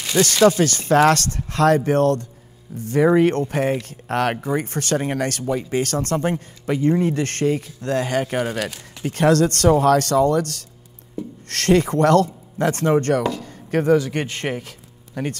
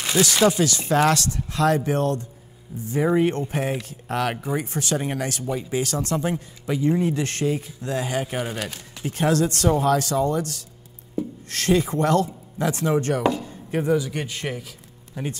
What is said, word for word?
This stuff is fast, high build, very opaque, uh, great for setting a nice white base on something, but you need to shake the heck out of it. Because it's so high solids, shake well, that's no joke. Give those a good shake. I need some